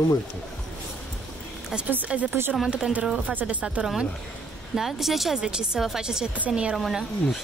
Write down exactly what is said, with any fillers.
Româncă. A spus, ați depus jurământul pentru față de statul român? Da. Da? Deci de ce ați decis să faceți cetățenie română? Nu știu.